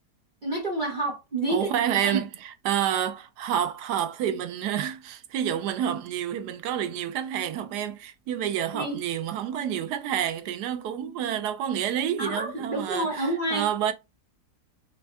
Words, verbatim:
Nói chung là họp riêng Ủa cái khoan em, ờ, họp họp thì mình ví dụ mình họp nhiều thì mình có được nhiều khách hàng không em? Nhưng bây giờ họp thì nhiều mà không có nhiều khách hàng thì nó cũng ờ, đâu có nghĩa lý gì đó, đâu, sao đúng mà rồi, ở ngoài ờ, bên